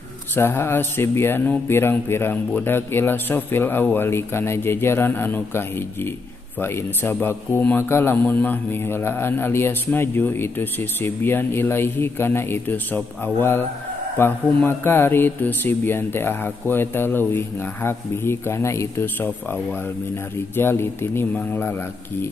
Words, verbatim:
Saha asibyanu pirang-pirang budak ila sofil awali kana jajaran anu kahiji. Fa in sabaku maka lamun mah miheulaan alias maju itu sisibyan ilaihi kana itu sop awal. Pahu makari itu sibyan teh ahaku eta leuwih ngahak bihi kana itu sop awal minarijali tini mang lalaki.